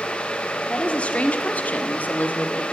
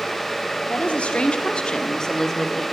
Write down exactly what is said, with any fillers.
That is a strange question, Miss Elizabeth.